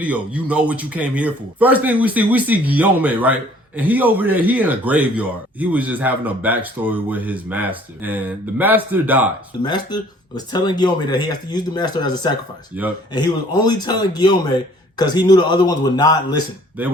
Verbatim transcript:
video, you know what you came here for. First thing we see, we see Guillaume, right? And he over there, he in a graveyard. He was just having a backstory with his master. And the master dies. The master was telling Guillaume that he has to use the master as a sacrifice. Yep. And he was only telling Guillaume because he knew the other ones would not listen. They